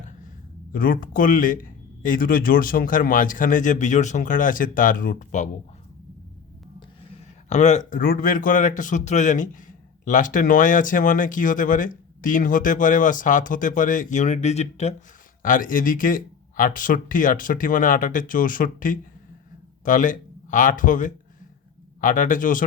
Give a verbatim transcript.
Root করলে এই দুটো জোড় সংখ্যার মাঝখানে যে বিজোড় সংখ্যাটা আছে তার রুট পাবো। আমরা রুট বের করার একটা সূত্র জানি, লাস্টে নয় আছে মানে কি হতে পারে, তিন হতে পারে বা সাত হতে পারে ইউনিট ডিজিটটা, আর এদিকে আটষট্টি, আটষট্টি মানে আট আটে চৌষট্টি, তাহলে আট হবে, আট আটে চৌষট্টি